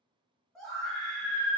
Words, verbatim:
(no speech)